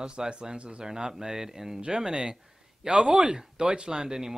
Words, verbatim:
Most ice lenses are not made in Germany. Jawohl, Deutschland anymore.